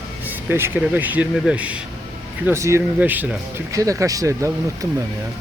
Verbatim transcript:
beş kere beş yirmi beş. Kilosu yirmi beş lira. Türkiye'de kaç liraydı? Unuttum ben ya.